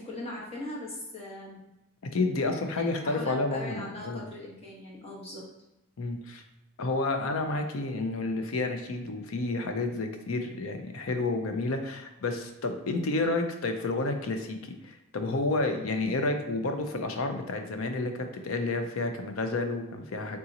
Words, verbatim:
كلنا عارفينها بس أكيد دي أصلًا حاجة باحاول اختلفوا عليها أبعد هُم عنها قدر آه. الإمكان يعني، آه بالضبط. إمم. هو أنا معاكِ إنه اللي فيه أناشيد وفيه حاجات زي كتير يعني حلوة وجميلة، بس طَب أنتِ إيه رأيِك طيب في الغُنى الكلاسيكي؟ طَب هو يعني إيه رأيِك وبرضه في الأشعار بتاعة زمان اللي كانت بتتقال اللي هي فيها كان غزل وكان فيها حاجات